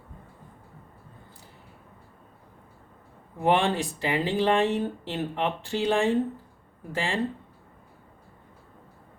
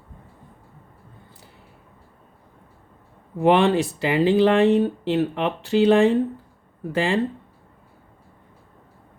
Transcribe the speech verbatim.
one standing line in up three line, then